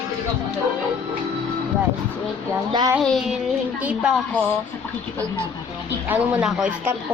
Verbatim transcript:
Guys, wait lang. Dahil hindi pa ako, ano muna ako, stop